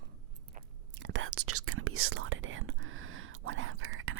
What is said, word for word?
that's just gonna be slotted in whenever, and